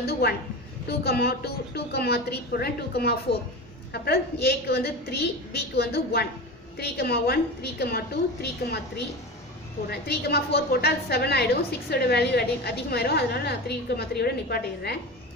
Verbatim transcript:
வந்து one two comma two two comma three போடுறேன் two comma four அப்புறம் A க்கு வந்து three B க்கு வந்து one three comma one three comma two three comma three போடுறேன் three comma four போட்டா seven ஆயிடும் six ஓட வேல்யூ அதிகமாயிரும் அதனால நான் three comma three ஓட நிப்பாட்டிடுறேன்